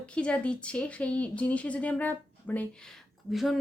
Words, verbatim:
লক্ষ্মী যা দিচ্ছে সেই জিনিসে যদি আমরা মানে ভীষণ